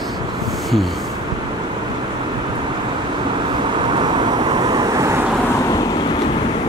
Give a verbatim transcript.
Hmm.